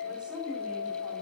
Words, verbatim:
But some remain